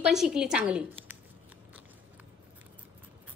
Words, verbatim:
पण शिकली चांगली.